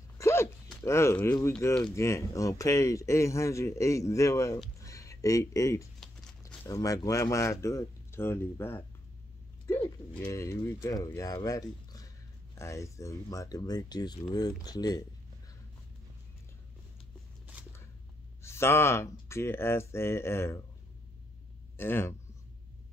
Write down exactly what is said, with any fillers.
Oh, here we go again. On page eight hundred, eight zero eight eight. And my grandma do it. Tony back. Yeah, here we go. Y'all ready? Alright, so we about to make this real clear. Psalm, P S A L M.